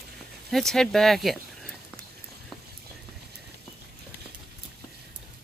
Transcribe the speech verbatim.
Let's head back in.